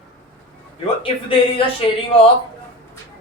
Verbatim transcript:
if there is a sharing of